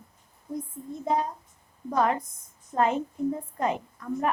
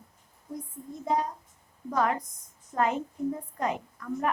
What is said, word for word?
We see the birds flying in the sky. আমরা